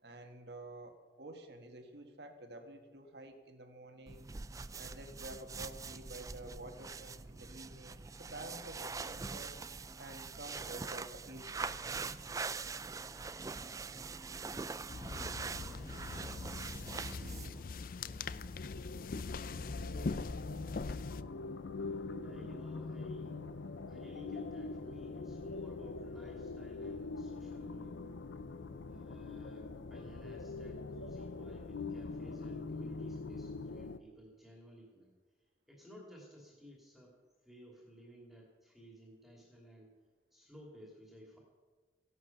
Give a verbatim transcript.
And uh, ocean is a huge factor. The ability to hike in the morning and then grab a coffee by the waterfront in the evening. It's a balance of adventure and comfort that appeals to me. Uh, you know, I I really get that. For me, it's more about lifestyle and social media. Uh, Thailand has that cozy vibe with cafes and community spaces where people genuinely connect. It's not just a city; it's a way of living that feels intentional and slow paced, which I find.